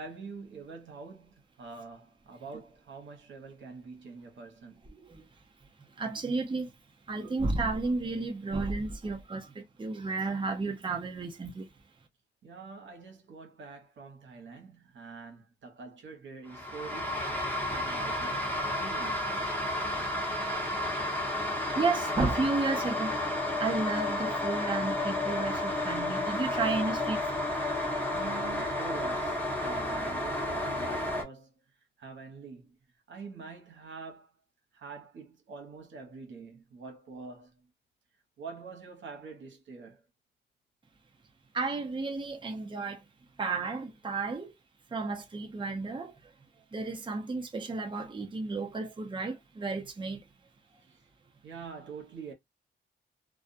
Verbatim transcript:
Have you ever thought uh, about how much travel can be change a person? Absolutely. I think traveling really broadens your perspective. Where have you traveled recently? Yeah, I just got back from Thailand and the culture there is so rich and different. Have you been? Yes, a few years ago. I loved the food and the people were so friendly. Did you try any street food? Mm, oh yes, the pad thai was heavenly. I might have had it almost every day. What was what was your favorite dish there? I really enjoyed pad thai from a street vendor. There is something special about eating local food, right? Where it's made. Yeah, totally.